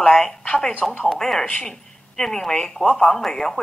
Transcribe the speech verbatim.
后来，他被总统威尔逊任命为国防委员会